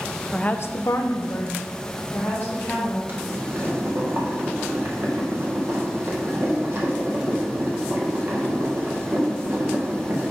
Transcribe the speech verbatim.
Perhaps the barn will burn. Perhaps the cattle.